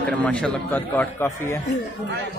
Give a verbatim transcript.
माशाल्लाह कद काट काफी है।